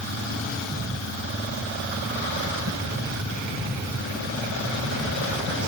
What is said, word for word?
(no speech)